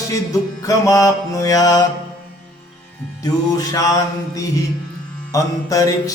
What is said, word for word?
दुःखमाप्नुयात् द्युशान्तिः अंतरिक्ष